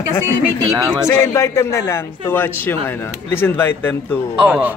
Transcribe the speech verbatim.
Kasi may taping. So invite them na lang to watch yung ano. Please invite them to watch.